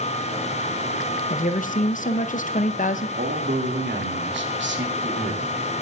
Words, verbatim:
Have you ever seen so much as twenty thousand? All those wing animals seek the earth.